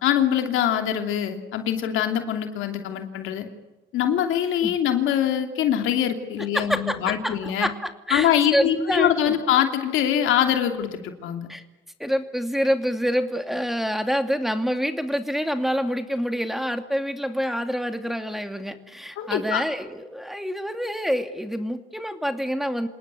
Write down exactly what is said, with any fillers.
நான் உங்களுக்கு தான் ஆதரவு அப்படின்னு சொல்லிட்டு அந்த பொண்ணுக்கு வந்து கமெண்ட் பண்றது. நம்ம வேலையே நமக்கே நெறைய இருக்கு இல்லையா? நம்ம வாழ்க்கையில. ஆனா இது இன்னொருத்தன் வந்து பார்த்துக்கிட்டு ஆதரவு குடுத்துட்டு இருப்பாங்க. சிறப்பு, சிறப்பு, சிறப்பு. அ அதாவது நம்ம வீட்டு பிரச்சனைய நம்மளால முடிக்க முடியல. அடுத்த வீட்ல போய் ஆதரவா இருக்கிறாங்களா இவங்க. அத கண்டிப்பா. இது வந்து இது முக்கியமா பார்த்தீங்கன்னா வந்து